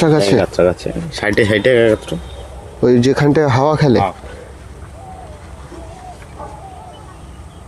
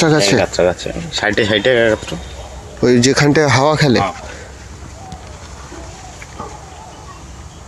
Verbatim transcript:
গাছটা গাছে গাছটা গাছে সাইডে সাইডে গাছটা ওই যেখানটায় হাওয়া খেলে